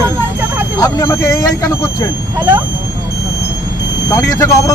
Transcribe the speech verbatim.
আপনি আমাকে এই এই কেন করছেন? হ্যালো, দাঁড়িয়ে থেকে অবরোধ